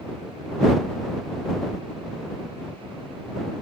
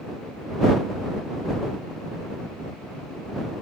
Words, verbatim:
(no speech)